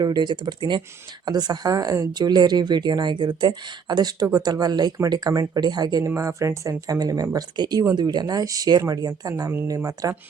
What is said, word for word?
Video ಜೊತೆ ಬರ್ತೀನಿ. ಅದು ಸಹ ಜ್ಯುವೆಲರಿ ವಿಡಿಯೋನ ಆಗಿರುತ್ತೆ. ಆದಷ್ಟು ಗೊತ್ತಲ್ವಾ, ಲೈಕ್ ಮಾಡಿ, ಕಮೆಂಟ್ ಮಾಡಿ, ಹಾಗೆ ನಿಮ್ಮ ಫ್ರೆಂಡ್ಸ್ ಆ್ಯಂಡ್ ಫ್ಯಾಮಿಲಿ ಮೆಂಬರ್ಸ್ಗೆ ಈ ಒಂದು ವಿಡಿಯೋನ ಶೇರ್ ಮಾಡಿ ಅಂತ ನಾನು ನಿಮ್ಮ ಹತ್ರ